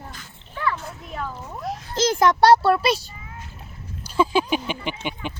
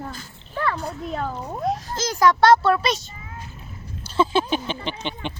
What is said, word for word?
Damo diyaw. Isa pa, for fish.